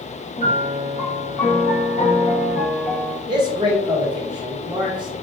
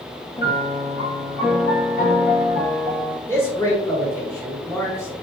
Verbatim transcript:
This great publication marks